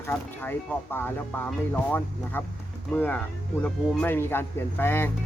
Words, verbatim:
ครับใช้เพาะปลาแล้วปลาไม่ร้อนนะครับเมื่ออุณหภูมิไม่มีการเปลี่ยนแปลง